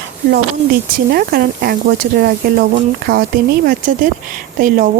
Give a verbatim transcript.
লবণ দিচ্ছি না, কারণ এক বছরের আগে লবণ খাওয়াতে নেই বাচ্চাদের, তাই লবণ